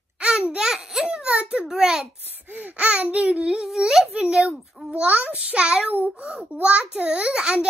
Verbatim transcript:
and the invertebrates, and they live in the warm, shallow waters, and